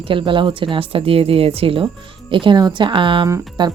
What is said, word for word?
বিকেলবেলা হচ্ছে নাস্তা দিয়ে দিয়েছিল। এখানে হচ্ছে আম, তার